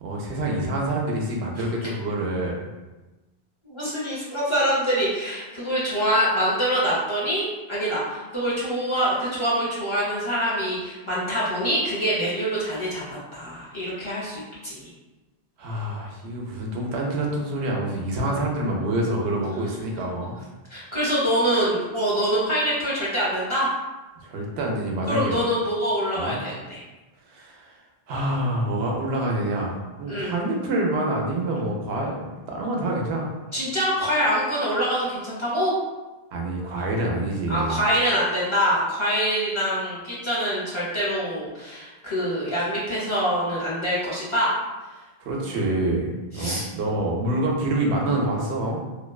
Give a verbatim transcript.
어, 세상에 이상한 사람들이 있으니까 만들었겠죠, 그거를. 무슨 이상한 사람들이 그걸 좋아 만들어 놨더니 아니다. 그걸 좋아 그 조합을 좋아하는 사람이 많다 보니 그게 메뉴로 자리 잡았다. 이렇게 할 수 있지. 아, 이게 무슨 똥딴지 같은 소리야. 무슨 이상한 사람들만 모여서 그걸 먹고 있으니까 뭐. 그래서 너는 어 너는 파인애플 절대 안 된다? 절대 안 되지. 그럼 만약에 너는 뭐가 올라가야 어? 되는데? 아, 뭐가 올라가야 되냐? 뭐 응. 파인애플만 아니면 뭐 과일 다른 건 다 괜찮아. 진짜 과일 아무거나 올라가도 괜찮다고? 아니, 과일은 아, 아니지. 과일은 안 된다. 과일이랑 피자는 절대로 그 양립해서는 안 될 것이다. 그렇지. 어? 너 물건 기름이 많은 거 봤어?